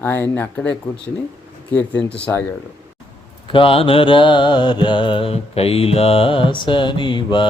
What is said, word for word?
ఆయన్ని అక్కడే కూర్చుని కీర్తించసాగాడు. కానరార కైలాస నివాస